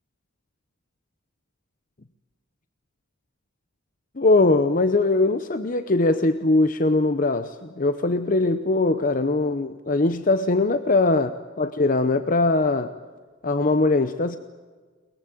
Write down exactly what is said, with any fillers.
Pô, mas eu, eu não sabia que ele ia sair puxando no braço. Eu falei pra ele, pô, cara, não, a gente tá saindo não é pra paquerar, não é pra arrumar mulher, a gente tá